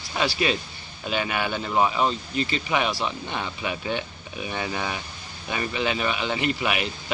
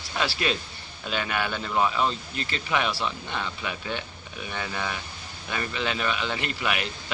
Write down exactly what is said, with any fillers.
So that was good. And then, uh, then they were like, "Oh, you could play?" I was like, "Nah, I play a bit." And then, uh, and then, and then, and then he played.